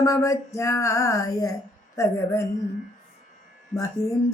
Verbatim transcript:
സമവജ്ഞായ Bhagwan Mahindra